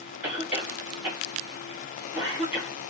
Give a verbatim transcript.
(no speech)